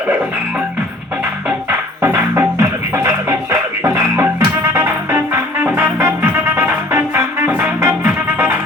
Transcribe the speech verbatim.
(no speech)